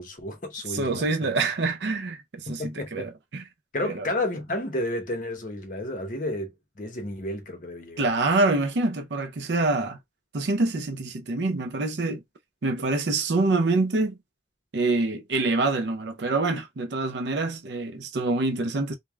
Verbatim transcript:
su, su isla. Su, su isla. Eso sí te creo. Creo que cada habitante debe tener su isla. Es así de, de ese nivel creo que debe llegar. Claro, imagínate, para que sea doscientos sesenta y siete mil. Me parece, me parece sumamente eh, elevado el número. Pero bueno, de todas maneras, eh, estuvo muy interesante.